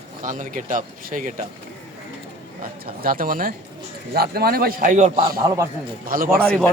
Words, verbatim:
কানের গেটআপ সেই গেটআপ। আচ্ছা, যাতে মানে যাতে মানে ভাই সাইগল ভালো পার্সেন্টেজ ভালো